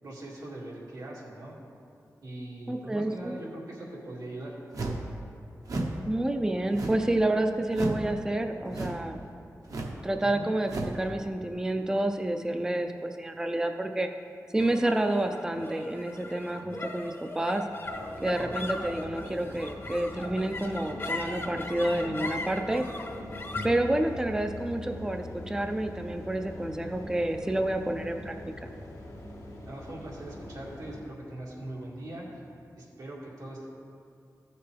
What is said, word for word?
proceso de ver qué hacen, ¿no? Y, pues, más Okey, que nada, sí. yo creo que eso te podría ayudar. Muy bien, pues sí, la verdad es que sí lo voy a hacer, o sea, tratar como de explicar mis sentimientos y decirles, pues sí, en realidad, porque sí me he cerrado bastante en ese tema justo con mis papás, que de repente te digo, no quiero que que terminen como tomando partido de ninguna parte. Pero bueno, te agradezco mucho por escucharme y también por ese consejo que sí lo voy a poner en práctica. No, fue un placer escucharte, espero que tengas un muy buen día y espero que todo esté